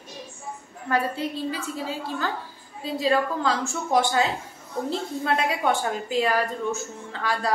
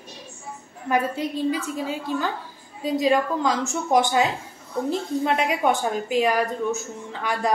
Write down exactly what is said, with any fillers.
বাজার থেকে কিনবে চিকেনের কিমা, দেন যেরকম মাংস কষায় অমনি কিমাটাকে কষাবে, পেঁয়াজ রসুন আদা